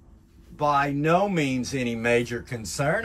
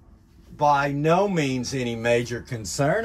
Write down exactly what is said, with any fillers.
by no means any major concern.